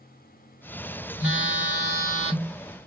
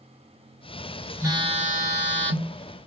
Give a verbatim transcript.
(no speech)